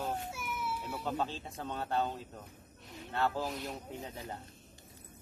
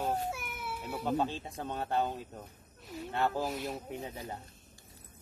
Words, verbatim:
ay magpapakita sa mga taong ito na ako ang iyong pinadala.